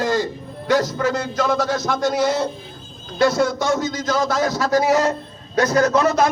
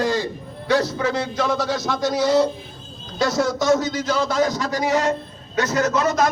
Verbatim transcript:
দেশপ্রেমিক জনতাকে সাথে নিয়ে, দেশের তৌহিদি জনতাকে সাথে নিয়ে, দেশের গণতান্ত্রিক